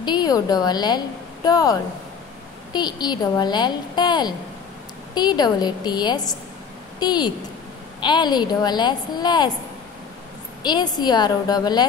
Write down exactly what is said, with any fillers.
D O L L doll, T E L L tell, T A A T S teeth, L E S S less, A C R O S S